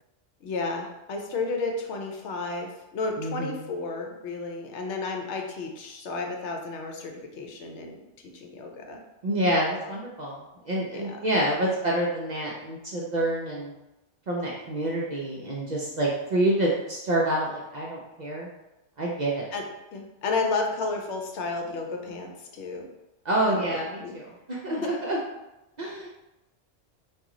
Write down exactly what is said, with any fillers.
Yeah, I started at twenty-five, no, Mhm. twenty-four really, and then I'm I teach, so I have a thousand-hour certification in teaching yoga. Yeah, that's wonderful. And and Yeah. yeah, what's better than that and to learn and from that community and just like for you to start out like I don't care. I get it. And yeah, and I love colorful styled yoga pants too. Oh I don't know yeah, me too.